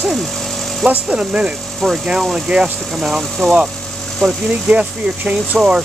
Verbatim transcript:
less than a minute for a gallon of gas to come out and fill up. But if you need gas for your chainsaw or